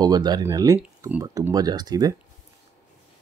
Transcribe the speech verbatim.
ಹೋಗೋ ದಾರಿನಲ್ಲಿ ತುಂಬ ತುಂಬ ಜಾಸ್ತಿ ಇದೆ.